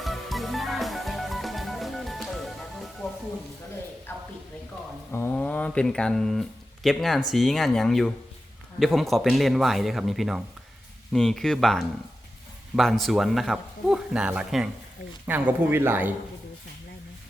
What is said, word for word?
พื้นบ้านยังยังไม่ได้เปิดนะกลัวฝุ่นก็เลยเอาปิดไว้ก่อนอ๋อเป็นการเก็บงานสีงานยังอยู่เดี๋ยวผมขอเป็นเลนไหวเลยครับนี่พี่น้องนี่คือบ้านบ้านสวนนะครับอู้น่ารักแห้งงามกว่าผู้วิไล